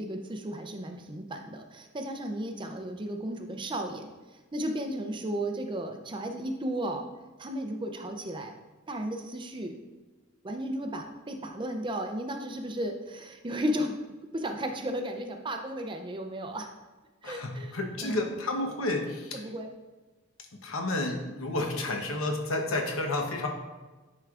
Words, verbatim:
这个字数还是蛮频繁的。再加上你也讲了有这个公主跟少爷，那就变成说这个小孩子一多哦，他们如果吵起来，大人的思绪完全就会把被打乱掉。您当时是不是有一种不想开车的感觉，想罢工的感觉，有没有啊？不是这个，他们会，会不会？他们如果产生了在在车上非常